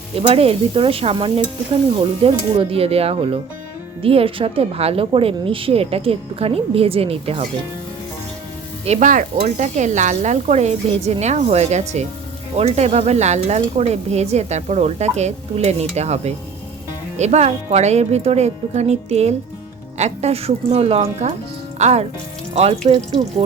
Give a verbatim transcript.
এবারে এর ভিতরে সামান্য একটুখানি হলুদের গুঁড়ো দিয়ে দেওয়া হলো, দিয়ে এর সাথে ভালো করে মিশিয়ে এটাকে একটুখানি ভেজে নিতে হবে। এবার ওলটাকে লাল লাল করে ভেজে নেওয়া হয়ে গেছে। ওলটা এভাবে লাল লাল করে ভেজে তারপর ওলটাকে তুলে নিতে হবে। এবার কড়াইয়ের ভিতরে একটুখানি তেল, একটা শুকনো লঙ্কা আর অল্প একটু